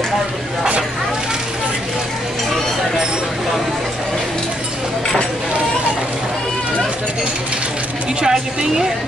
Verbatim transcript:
You tried your thing yet?